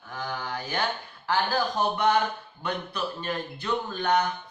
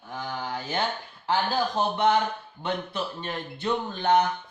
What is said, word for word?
Nah, ya, ada khobar bentuknya jumlah